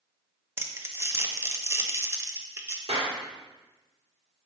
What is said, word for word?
(no speech)